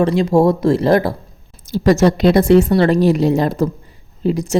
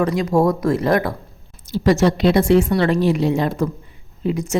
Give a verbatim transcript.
ഒടിഞ്ഞു പോകത്തുമില്ല കേട്ടോ. ഇപ്പോൾ ചക്കയുടെ സീസൺ തുടങ്ങിയില്ല എല്ലായിടത്തും. ഇടിച്ച